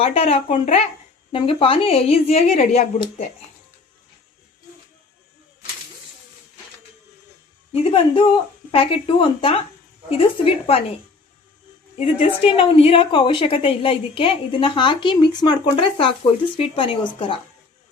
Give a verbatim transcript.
Water ಹಾಕ್ಕೊಂಡ್ರೆ ನಮಗೆ ಪಾನಿ ಈಸಿಯಾಗಿ ರೆಡಿ ಆಗಿಬಿಡುತ್ತೆ. ಇದು ಬಂದು ಪ್ಯಾಕೆಟ್ ಟೂ ಅಂತ. ಇದು ಸ್ವೀಟ್ ಪಾನಿ. ಇದು ಜಸ್ಟ್ ಏನು ನಾವು ನೀರು ಹಾಕೋ ಅವಶ್ಯಕತೆ ಇಲ್ಲ ಇದಕ್ಕೆ. ಇದನ್ನ ಹಾಕಿ ಮಿಕ್ಸ್ ಮಾಡಿಕೊಂಡ್ರೆ ಸಾಕು. ಇದು ಸ್ವೀಟ್ ಪಾನಿಗೋಸ್ಕರ.